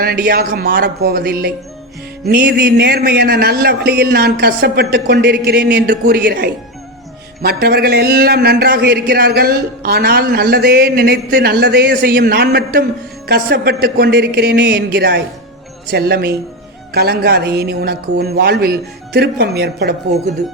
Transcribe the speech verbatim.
உடனடியாக மாறப்போவதில்லை. நீதி நேர்மை என நல்ல வழியில் நான் கஷ்டப்பட்டு கொண்டிருக்கிறேன் என்று கூறுகிறாய். மற்றவர்கள் எல்லாம் நன்றாக இருக்கிறார்கள், ஆனால் நல்லதே நினைத்து நல்லதே செய்யும் நான் மட்டும் கஷ்டப்பட்டு கொண்டிருக்கிறேனே என்கிறாய். செல்லமே, கலங்காதே, இனி உனக்கு உன் வாழ்வில் திருப்பம் ஏற்பட போகுது.